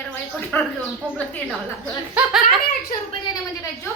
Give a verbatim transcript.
घेऊन साडेआठशे रुपये देणे म्हणजे काय जोक